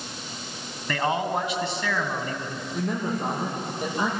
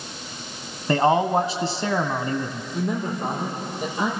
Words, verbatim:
They all watched the ceremony with... Remember, Father, that I